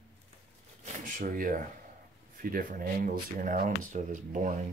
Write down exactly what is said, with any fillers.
I'll show you a few different angles here now instead of this boring